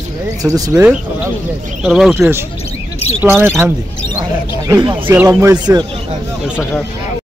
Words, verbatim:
سيد سبيل أربعة وثلاثين بلانيت حمدي سلام ويسير